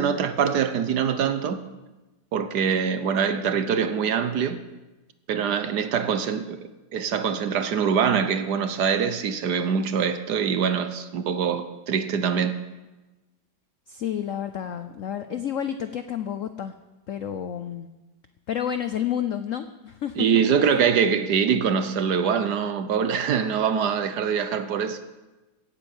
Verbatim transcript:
En otras partes de Argentina no tanto, porque bueno, el territorio es muy amplio, pero en esta esa concentración urbana que es Buenos Aires sí se ve mucho esto y bueno, es un poco triste también. Sí, la verdad, la verdad, es igualito que acá en Bogotá, pero, pero bueno, es el mundo, ¿no? Y yo creo que hay que, que ir y conocerlo igual, ¿no, Paula? No vamos a dejar de viajar por eso.